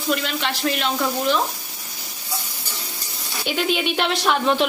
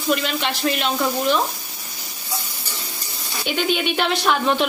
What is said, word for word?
পরিমাণ কাশ্মীরি লঙ্কা গুঁড়ো, এতে দিয়ে দিতে হবে স্বাদ মতো